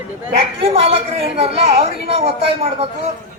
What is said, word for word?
Factory ಮಾಲಕರು ಏನಾರಲ್ಲ ಅವ್ರಿಗೆ ನಾವು ಒತ್ತಾಯ ಮಾಡ್ಬೇಕು.